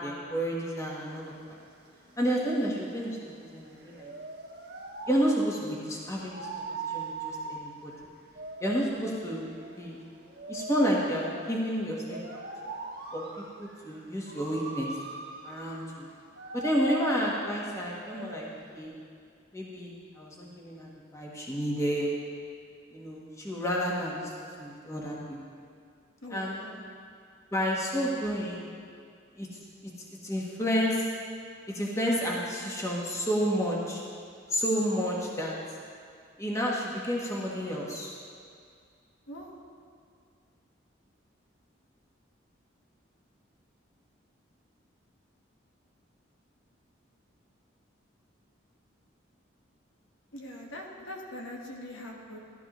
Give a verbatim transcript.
Where design. And there are times that you're going to the person and you're like, you're not supposed to be just having this conversation with just anybody. You're not supposed to be, it's more like you're giving yourself for people to use your weakness around you. But then whenever I advise her, I don't know, like, okay, maybe I was not giving her the vibe she needed, you know, she would rather not listen to other people. And by so doing, it, it, it influenced it influenced our decision so much, so much that you know, she became somebody else. Yeah, that that can actually happen.